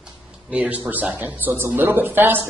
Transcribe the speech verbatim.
meters per second, so it's a little bit faster.